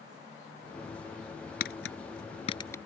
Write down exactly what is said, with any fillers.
(no speech)